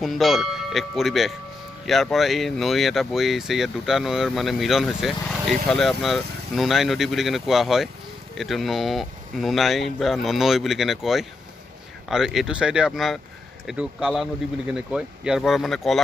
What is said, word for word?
সুন্দৰ এক পৰিৱেশ ইয়াৰ পৰা এই নৈ এটা বৈ আহিছে ইয়াত দুটা নৈৰ মানে মিলন হৈছে এইফালে আপোনাৰ নুনাই নদী বুলি কেনে কোৱা হয় এটো নুনাই বা ননৈ বুলি কেনে কয় আৰু এটো সাইডে আপোনাৰ এটো কালা নদী বুলি কেনে কয় ইয়াৰ পৰা মানে কলা